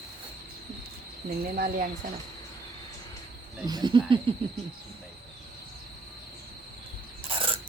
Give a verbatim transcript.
หนึ่งในมาเรียงซะหน่อยได้กันตาย